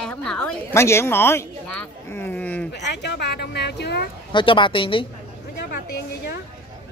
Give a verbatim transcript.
Không nổi. Mang về không nổi. Dạ. Ừ. Ai cho bà đồng nào chưa? Thôi cho bà tiền đi. Cho bà tiền gì chứ?